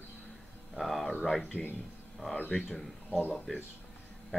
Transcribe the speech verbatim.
uh, writing, uh, written, all of this.